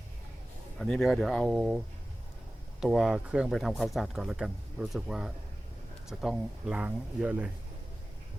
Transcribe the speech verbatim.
อันนี้เดี๋ยวเดี๋ยวเอาตัวเครื่องไปทำความสะอาดก่อนแล้วกันรู้สึกว่าจะต้องล้างเยอะเลย